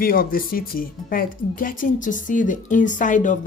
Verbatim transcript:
view of the city, but getting to see the inside of